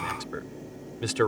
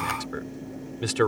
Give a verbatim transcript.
expert, Mister